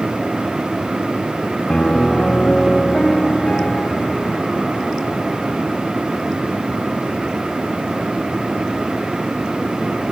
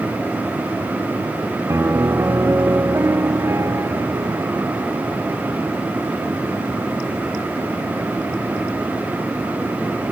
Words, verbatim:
(no speech)